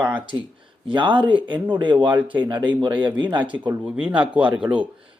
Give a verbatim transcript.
யாரு என்னுடைய வாழ்க்கை நடைமுறையை வீணாக்கி கொள்வோம் வீணாக்குவார்களோ